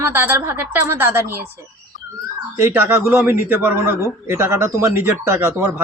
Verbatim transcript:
আমার দাদার ভাগেরটা আমার দাদা নিয়েছে। এই টাকাগুলো আমি নিতে পারবো না গো, এই টাকাটা তোমার নিজের টাকা, তোমার